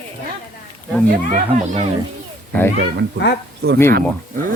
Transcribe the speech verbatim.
มันนิ่มบ่ทั้งหมดเลยใช่มันผุดตัวนิ่มบ่